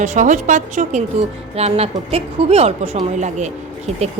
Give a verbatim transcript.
সহজপাচ্য কিন্তু রান্না করতে খুবই অল্প সময় লাগে, খেতে